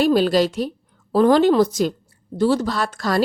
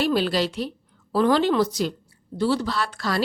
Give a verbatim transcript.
मिल गई थी। उन्होंने मुझसे दूध भात खाने